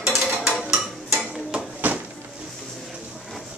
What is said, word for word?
(no speech)